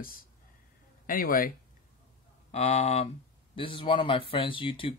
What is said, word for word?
Anyway, um, this is one of my friend's YouTube